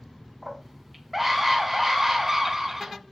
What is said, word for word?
(no speech)